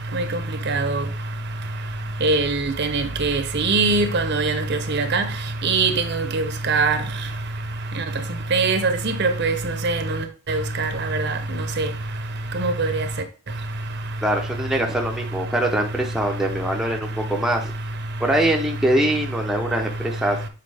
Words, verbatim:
muy complicado el tener que seguir cuando ya no quiero seguir acá y tengo que buscar en otras empresas, así, pero pues no sé en dónde puedo buscar, la verdad, no sé cómo podría ser. Claro, yo tendría que hacer lo mismo, buscar otra empresa donde me valoren un poco más. Por ahí en LinkedIn o en algunas empresas